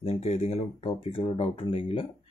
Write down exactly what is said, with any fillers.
നിങ്ങൾക്ക് ഏതെങ്കിലും ടോപ്പിക്കുകൾ ഡൗട്ട് ഉണ്ടെങ്കിൽ